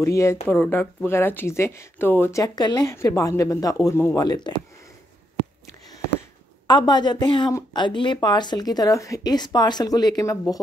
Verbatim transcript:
रही है प्रोडक्ट वगैरह चीज़ें, तो चेक कर लें, फिर बाद में बंदा और मंगवा लेता है। अब आ जाते हैं हम अगले पार्सल की तरफ। इस पार्सल को लेके मैं बहुत